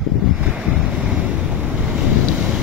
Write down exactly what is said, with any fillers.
(no speech)